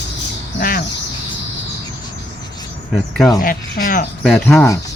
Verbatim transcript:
ล่างแปดเก้าแปดเก้าแปดห้า